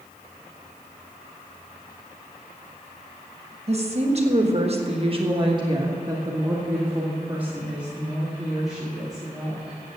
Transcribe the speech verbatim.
This seemed to reverse the usual idea that the more beautiful the person is, the more he or she is loved.